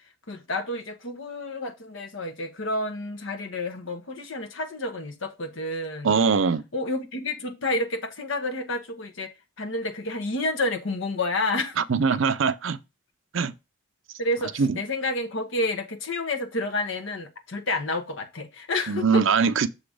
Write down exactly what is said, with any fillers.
그 나도 이제 구글 같은 데서 이제 그런 자리를 한번 포지션을 찾은 적은 있었거든. 어, 어, 여기 되게 좋다 이렇게 딱 생각을 해가지고 이제 봤는데 그게 한 이 년 전에 공고인 거야. 그래서 내 생각엔 거기에 이렇게 채용해서 들어간 애는 절대 안 나올 것 같아. 음, 아니, 그,